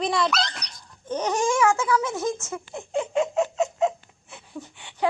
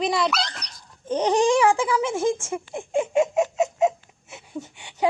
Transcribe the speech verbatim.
বিনা এটা এ হাতে কামড়ে দিচ্ছে।